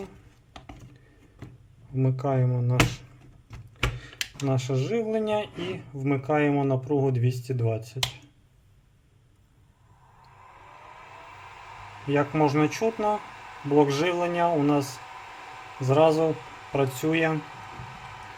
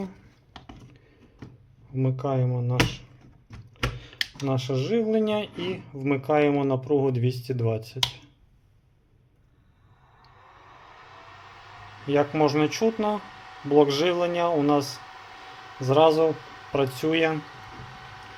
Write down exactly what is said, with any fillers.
Вмикаємо наш, наше живлення і вмикаємо напругу двісті двадцять. Як можна чутно, блок живлення у нас зразу працює